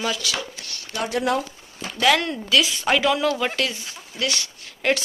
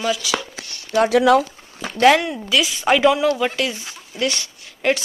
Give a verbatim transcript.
much larger now. Then this, I don't know what is this. It's